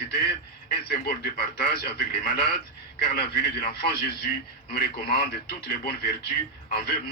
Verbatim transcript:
un symbole de partage avec les malades, car la venue de l'enfant Jésus nous recommande toutes les bonnes vertus envers nous.